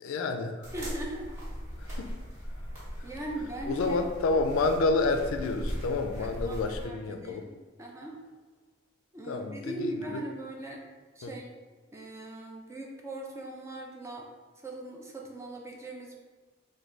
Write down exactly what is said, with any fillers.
Yani. Yani ben... O zaman tamam, mangalı erteliyoruz, tamam mı? Mangalı başka bir gün yapalım. Aha. Tamam, dediğim gibi. Hani böyle şey, e, büyük porsiyonlarla satın, satın alabileceğimiz